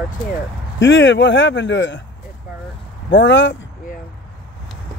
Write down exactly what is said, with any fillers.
Our tent. You did? What happened to it? It burnt. Burn up? Yeah.